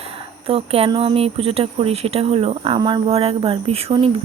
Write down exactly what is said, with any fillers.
তো কেন আমি এই পুজোটা করি সেটা হলো আমার বর একবার ভীষণই